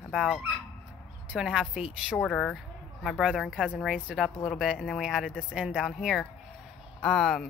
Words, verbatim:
about two and a half feet shorter. My brother and cousin raised it up a little bit, and then we added this end down here. Um,